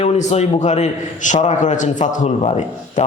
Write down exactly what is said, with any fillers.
উনি সহিহ বুখারীর শরহ করেছেন ফাতহুল বারী।